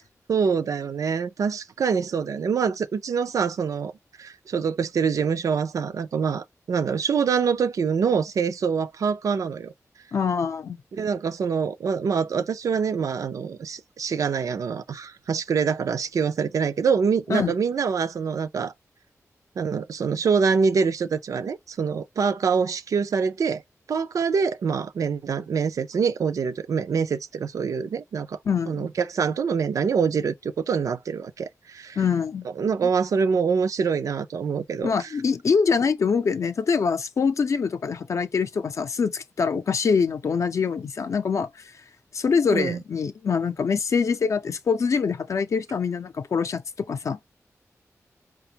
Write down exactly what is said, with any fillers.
そうだよね。確かにそうだよね。まあ、ずうちのさ、その、所属してる事務所はさ、なんかまあ、なんだろう、商談の時の清掃はパーカーなのよ。ああ、で、なんかその、ま、まあ、私はね、まあ、あの、し、しがない、あの、端くれだから支給はされてないけど、み、なんかうん、みんなは、その、なんか、あの、その商談に出る人たちはね、そのパーカーを支給されて、パーカーで、まあ、面談、面接に応じると、め面接っていうかそういうね、なんか、あの、おうん、客さんとの面談に応じるっていうことになってるわけ。うん。なんかまあ、それも面白いなとは思うけど、まあ、いい、いいんじゃないと思うけどね。例えば、スポーツジムとかで働いてる人がさ、スーツ着てたらおかしいのと同じようにさ、なんかまあ、それぞうん、れに、まあなんかメッセージ性があって、スポーツジムで働いてる人はみんななんかポロシャツとかさ、